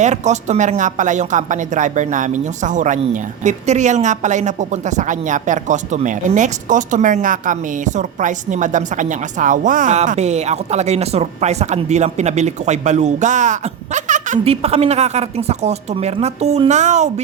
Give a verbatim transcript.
Air customer nga pala yung company driver namin, yung sahuran niya. fifty real nga pala yung napupunta sa kanya per customer. E next customer nga kami, surprise ni madam sa kanyang asawa. Sabi, ako talaga yung na-surprise sa kandilang pinabili ko kay Baluga. Hindi pa kami nakakarating sa customer, natunaw.